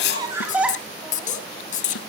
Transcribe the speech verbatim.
(no speech)